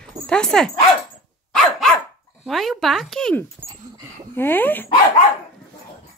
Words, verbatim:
Tessa, why are you barking? Eh?